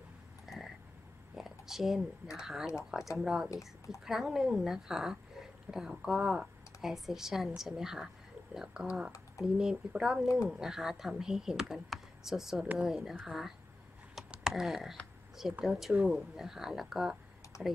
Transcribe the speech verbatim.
อย่างเช่นนะคะเราขอจำลองอีกอีกครั้งหนึ่งนะคะเราก็ add section ใช่ไหมคะแล้วก็ rename อีกรอบหนึ่งนะคะทำให้เห็นกันสดๆเลยนะคะอ่า shadow tool นะคะแล้วก็